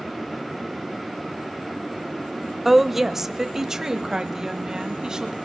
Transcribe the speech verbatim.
"Oh, yes, if it be true," cried the young man, "he shall